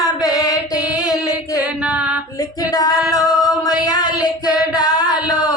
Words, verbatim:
बेटी लिखना लिख डालो मैया लिख डालो।